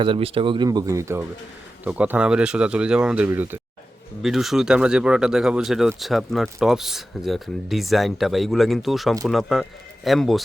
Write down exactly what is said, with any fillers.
হাজার বিশ টাকা অগ্রিম বুকিং দিতে হবে। তো কথা না বেরিয়ে সোজা চলে যাবো আমাদের ভিডিওতে। ভিডিও শুরুতে আমরা যে প্রোডাক্টটা দেখাবো সেটা হচ্ছে আপনার টপস, যে এখন ডিজাইনটা বা এইগুলো কিন্তু সম্পূর্ণ আপনার এমবোস